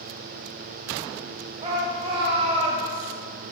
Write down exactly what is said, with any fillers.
(no speech)